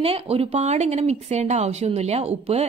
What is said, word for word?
പിന്നെ ഒരുപാട് ഇങ്ങനെ മിക്സ് ചെയ്യേണ്ട ആവശ്യമൊന്നുമില്ല. ഉപ്പ്